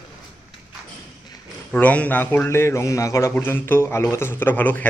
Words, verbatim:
রং না করলে রং না করা পর্যন্ত আলু ভাতে ততটা ভালো